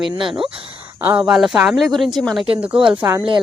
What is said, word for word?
విన్నాను. వాళ్ళ ఫ్యామిలీ గురించి మనకెందుకు, వాళ్ళ ఫ్యామిలీ